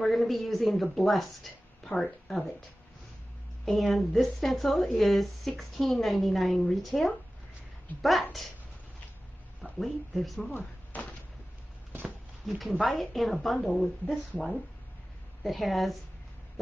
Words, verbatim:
We're going to be using the blessed part of it. And this stencil is sixteen ninety-nine retail, but, but wait, there's more. You can buy it in a bundle with this one that has